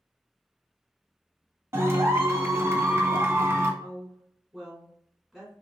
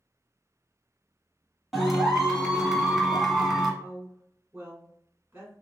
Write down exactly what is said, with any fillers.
Oh, well, that